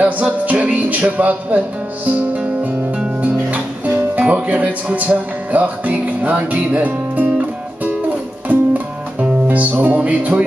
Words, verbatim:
Ազատ ջրի չպատվեց, քո գեղեցկության գաղտնիքն անգին է, Սողունի թույլ